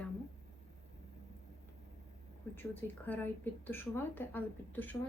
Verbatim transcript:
Хочу цей край підтушувати, але підтушувати